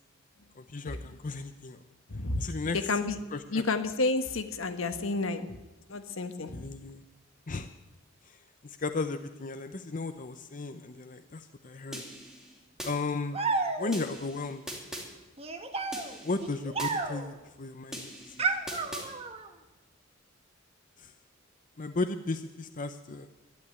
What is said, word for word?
Confusion can cause anything. So the They can be next you question, can be saying six and they are saying nine. Not the same I'm thing. telling you, it scatters everything. You're like, this is not what I was saying, and you're like, that's what I heard. Um, when you're overwhelmed, Here we go. what does your body tell you before your mind kicks in? My body basically starts to